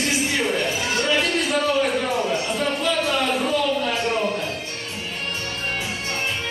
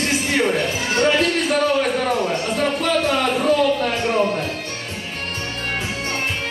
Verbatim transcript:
Счастливые. Родились здоровые, здоровые. А зарплата огромная, огромная.